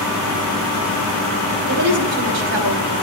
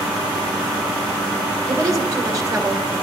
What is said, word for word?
If it isn't too much trouble,